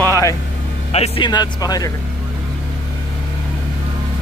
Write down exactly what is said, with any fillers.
Why? I seen that spider.